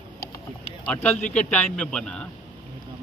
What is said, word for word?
अटल जी के टाइम में बना